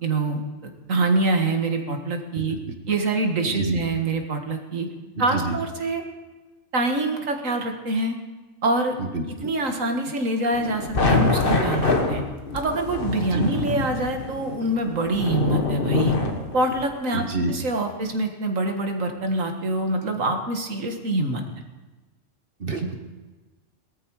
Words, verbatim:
You know कहानियाँ हैं मेरे पॉटलक की, ये सारी डिशेज़ हैं मेरे पॉटलक की। ख़ास जी, तौर से टाइम का ख़्याल रखते हैं और बिल्कुल। कितनी आसानी से ले जाया जा सकता है, हम उसका ख़्याल रखते हैं। अब अगर कोई जी, बिरयानी ले आ जाए तो उनमें बड़ी हिम्मत है भई। पॉटलक में आप जी। कैसे ऑफ़िस में इतने बड़े-बड़े बर्तन लाते हो? मतलब आप में सीरियसली हिम्मत है। बिल्कुल।